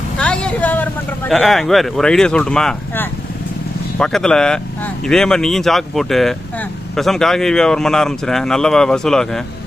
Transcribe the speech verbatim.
காய்கறி வியாபாரம் பண்ற மாதிரி. ஆ இங்க பாரு, ஒரு ஐடியா சொல்லட்டுமா? பக்கத்துல இதே மாதிரி நீயும் சாக்கு போட்டு பேசாம காய்கறி வியாபாரம் பண்ண ஆரம்பிச்சிடறேன், நல்ல வசூலாகும்.